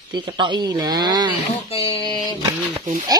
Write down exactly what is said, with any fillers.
Ti ketoi lah. Oke. Okay. Hmm,